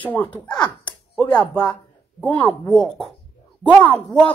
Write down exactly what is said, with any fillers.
want to ah, Obiaba, go and walk. Go and walk.